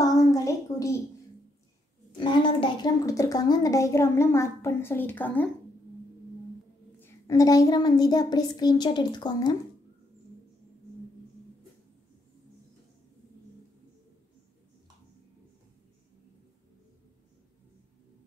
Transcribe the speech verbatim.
பாகங்களை குறி. மேலே ஒரு டயக்ராம் கொடுத்துருக்காங்க. அந்த டயக்ராமில் மார்க் பண்ண சொல்லியிருக்காங்க. அந்த டயக்ராம் வந்து இது அப்படியே ஸ்க்ரீன்ஷாட் எடுத்துக்கோங்க.